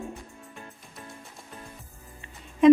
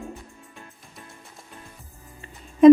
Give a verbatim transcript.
(no speech)